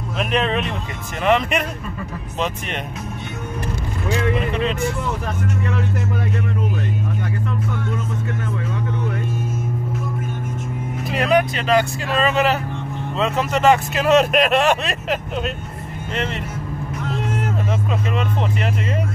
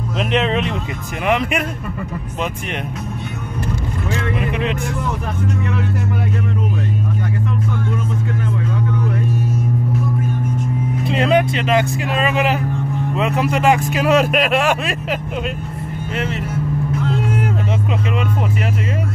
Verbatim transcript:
When they're really wicked, you know what I mean? But yeah. Well, yeah, yeah, they go out. I see them get all the time like them in no way. I guess some sun going up my skin that way. What can I do, eh? Claim it, your dark skin, remember that? Welcome to dark skin hood. Wait a minute. Yeah, but I'm clocking one forty out again.